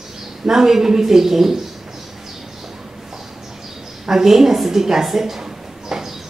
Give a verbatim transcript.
Now we will be taking again acetic acid